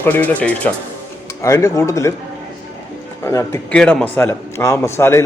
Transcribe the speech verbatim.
കടിയുടെ ടേസ്റ്റാണ്. അതിൻ്റെ കൂട്ടത്തിൽ ടിക്കയുടെ മസാല, ആ മസാലയിൽ